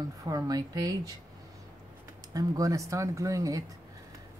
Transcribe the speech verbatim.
for my page. I'm gonna start gluing it